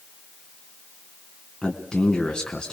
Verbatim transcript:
A dangerous customer.